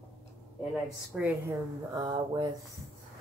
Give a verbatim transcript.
And I've sprayed him uh, with